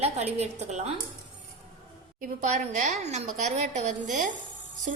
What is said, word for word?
கழுவி எடுத்துக்கலாம். இப்போ பாருங்க, நம்ம கருவாட்டை வந்து